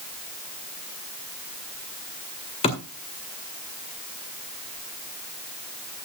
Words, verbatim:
(no speech)